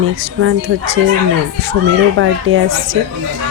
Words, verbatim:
Next month হচ্ছে সোমেরও birthday আসছে।